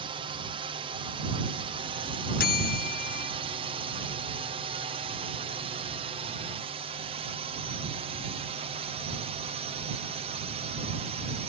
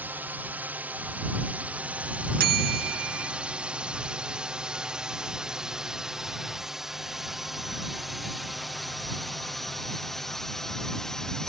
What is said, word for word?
(no speech)